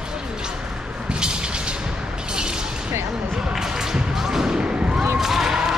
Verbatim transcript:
Okay, I'm gonna